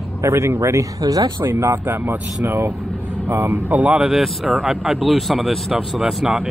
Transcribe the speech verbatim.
everything ready. There's actually not that much snow. Um, a lot of this, or I, I blew some of this stuff, so that's not